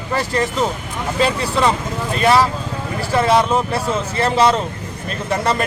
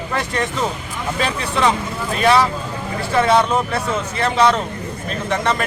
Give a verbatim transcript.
Request చేస్తూ అభ్యర్థిస్తున్నాం. అయ్యా minister గారు ప్లస్ సీఎం గారు మీకు దండం